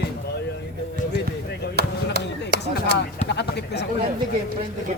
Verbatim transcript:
Nakatakip ka sa ulo. Friendly game, friendly game.